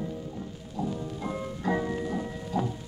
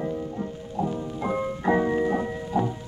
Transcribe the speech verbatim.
(no speech)